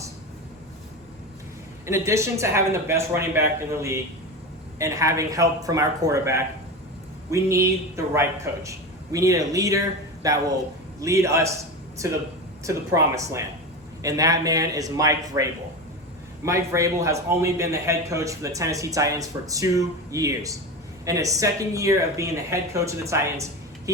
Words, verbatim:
In addition to having the best running back in the league and having help from our quarterback, we need the right coach. We need a leader that will lead us to the to the promised land. And that man is Mike Vrabel. Mike Vrabel has only been the head coach for the Tennessee Titans for two years. In his second year of being the head coach of the Titans,